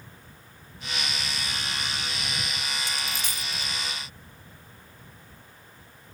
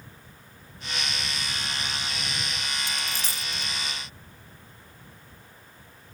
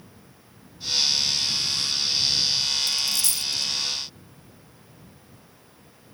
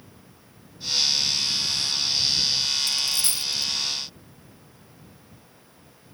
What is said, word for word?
(no speech)